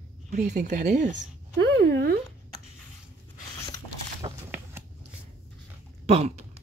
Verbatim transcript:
What do you think that is? Mm-hmm. Bump.